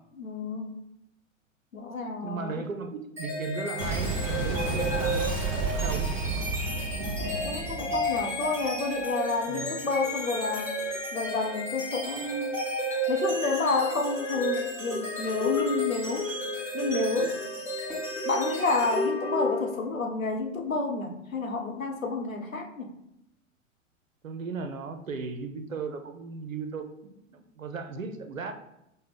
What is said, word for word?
Ừ, rõ ràng Nhưng mà đấy là cũng là một ý kiến rất là hay. Ok nha. Chào. Ơ, sao lại không nhỉ? Tôi là tôi định là làm YouTuber xong rồi là dần dần tôi sẽ nói chung nếu mà không thành nhiều nếu nhưng nếu nhưng nếu bạn nghĩ là YouTuber có thể sống được bằng nghề YouTuber không nhỉ? Hay là họ vẫn đang sống bằng nghề khác nhỉ? Tôi nghĩ là nó tùy, YouTuber nó cũng YouTuber cũng có dạng zip dạng rác.